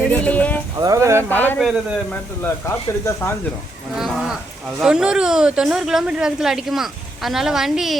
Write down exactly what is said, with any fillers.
அதாவது மழை பெய்யறது மேட்டர்ல காத்து அடிச்சா சாஞ்சிரும். தொண்ணூறு தொண்ணூறு கிலோமீட்டர் வேகத்துல அடிக்குமா, அதனால வண்டி